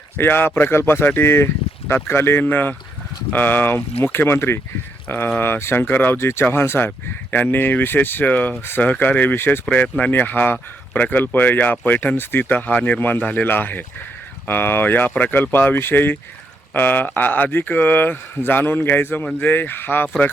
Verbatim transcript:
या प्रकल्पासाठी तत्कालीन मुख्यमंत्री शंकररावजी चव्हाण साहेब यांनी विशेष सहकार्य विशेष प्रयत्नांनी हा प्रकल्प या पैठण स्थित हा निर्माण झालेला आहे। या प्रकल्पाविषयी अधिक जाणून घ्यायचं म्हणजे हा प्रक